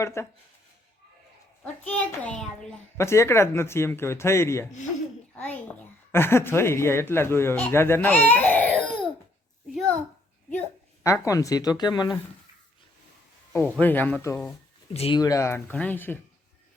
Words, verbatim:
આવડતા પછી એકડા જ નથી એમ કેવાય થઈ રહ્યા થઈ રહ્યા એટલા જોયો જ્યાદા ના હોય આ કોણ છે તો કે મને ઓ હોય આમાં તો જીવડા ઘણા છે